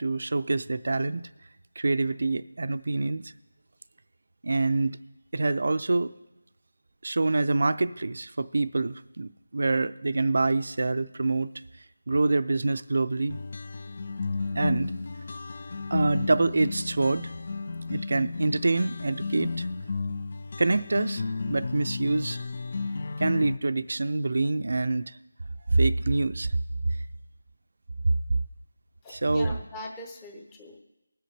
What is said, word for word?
to showcase their talent, creativity, and opinions. And it has also shown as a marketplace for people where they can buy, sell, promote, grow their business globally. And a double edged sword, it can entertain, educate, connect us, but misuse can lead to addiction, bullying, and fake news. Yeah, So, that is very true.